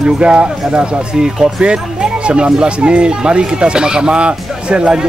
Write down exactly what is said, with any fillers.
Juga ada situasi COVID sembilan belas ini, mari kita sama-sama selanjutnya.